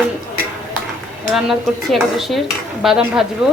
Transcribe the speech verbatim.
রান্না করছি একাদশীর বাদাম ভাজবো।